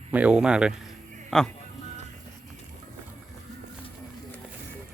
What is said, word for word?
ไม่โอมากเลยเอ้า